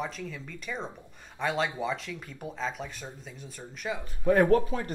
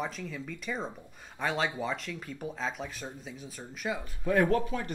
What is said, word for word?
watching him be terrible. I like watching people act like certain things in certain shows. But at what point does